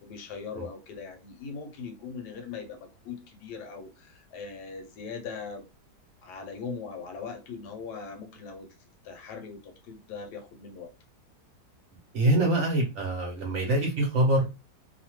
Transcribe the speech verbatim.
وبيشيّروا إمم. أو كده، يعني إيه ممكن يكون من غير ما يبقى مجهود كبير أو آآ زيادة على يومه أو على وقته، إن هو ممكن لو التحرّي والتدقيق ده بياخد منّه وقت؟ هنا بقى يبقى لمّا يلاقي في خبر